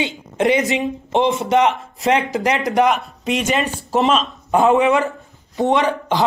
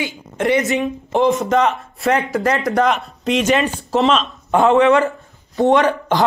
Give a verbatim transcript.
raising of the fact that the peasants, comma, however poor,